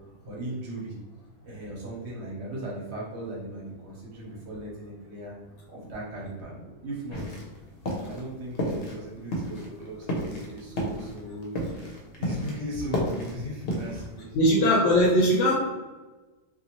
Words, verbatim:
or injury, eh, or something like that. Those are the factors that they might be considering before letting a player of that caliber go. If not, I don't think the possibility of the club signing is so so is really so. That's They should have collected. They should have